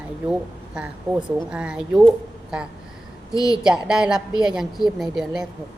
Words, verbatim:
อายุค่ะผู้สูงอายุค่ะที่จะได้รับเบี้ยยังชีพในเดือนแรกหก